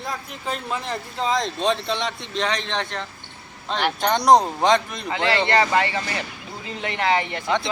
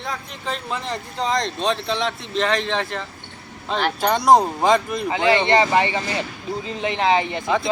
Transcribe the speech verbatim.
કલાકથી કઈ મને હજી તો આ દોઢ કલાકથી બેહાઈ રહ્યા છે. ચારનો વાત જોઈને બાઈક અમે દૂરીને લઈને આવ્યા છીએ.